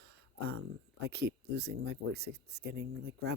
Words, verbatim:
Um, I keep losing my voice. It's getting like gravel.